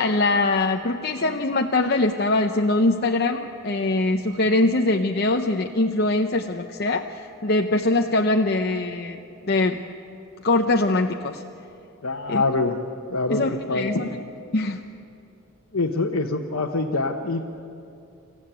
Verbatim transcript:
a la, creo que esa misma tarde le estaba diciendo Instagram eh, sugerencias de videos y de influencers o lo que sea, de personas que hablan de, de cortes románticos. Claro, claro. Es horrible, es horrible. Eso, eso pasa y ya, y